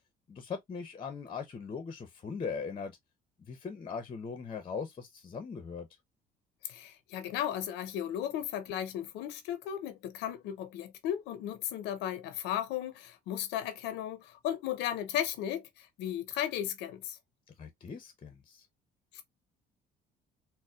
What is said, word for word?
Das hat mich an archäologische Funde erinnert. Wie finden Archäologen heraus, was zusammengehört? Ja, genau. Also Archäologen vergleichen Fundstücke mit bekannten Objekten und nutzen dabei Erfahrung, Mustererkennung und moderne Technik wie drei D-Scans. drei D-Scans.